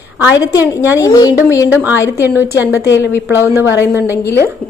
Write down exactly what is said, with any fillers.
ആയിരത്തി ഞാൻ ഈ വീണ്ടും വീണ്ടും ആയിരത്തി എണ്ണൂറ്റി അൻപത്തി ഏഴ് വിപ്ലവം എന്ന് പറയുന്നുണ്ടെങ്കിൽ